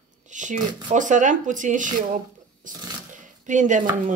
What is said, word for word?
Și o sărăm puțin și o prindem în mână.